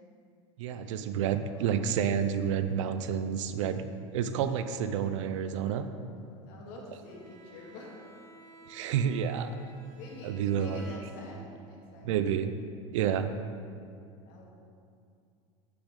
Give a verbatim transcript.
Yeah, just red like sands, red mountains, red. It's called like Sedona, Arizona. Yeah, that'd be the one. Maybe. Yeah. No.